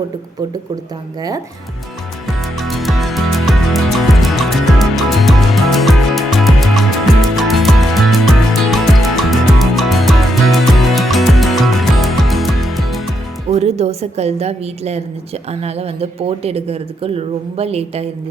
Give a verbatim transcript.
போட்டு போட்டு கொடுத்தாங்க. ஒரு தோசைக்கல் தான் வீட்டில் இருந்துச்சு, அதனால் வந்து போட்டு எடுக்கிறதுக்கு ரொம்ப லேட்டாக இருந்துச்சு.